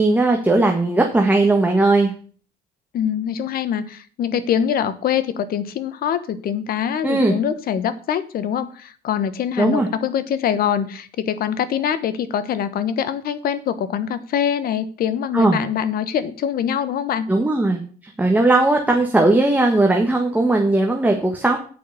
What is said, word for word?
Nghiền á, chữa lành rất là hay luôn bạn ơi. Ừm, nói chung hay mà. Những cái tiếng như là ở quê thì có tiếng chim hót, rồi tiếng cá, rồi tiếng Ừm. nước chảy róc rách rồi, đúng không? Còn ở trên Hà Đúng Nội rồi. à, quên, quên, trên Sài Gòn thì cái quán Catinat đấy thì có thể là có những cái âm thanh quen thuộc của quán cà phê này, tiếng mà người Ờ. bạn bạn nói chuyện chung với nhau, đúng không bạn? Đúng rồi, rồi lâu lâu á tâm sự với, a, người bạn thân của mình về vấn đề cuộc sống.